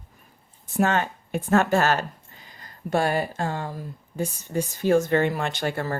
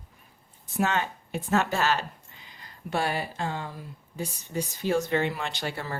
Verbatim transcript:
it's not it's not bad, but um, this this feels very much like a